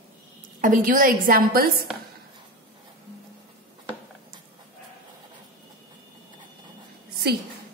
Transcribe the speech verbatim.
I will give the examples. See,